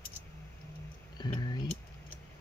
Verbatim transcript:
Alright.